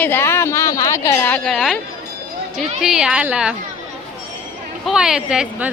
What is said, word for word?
આમ આમ આગળ આગળ જેથી હાલ ખોવાય જ જાય.